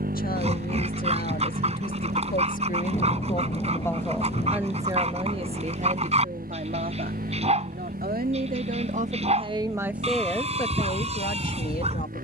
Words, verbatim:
Charlie whizzed around as he twisted the corkscrew into the cork of the bottle, unceremoniously handed to him by Martha. Not only they don't offer to pay my fares, but they grudge me a drop of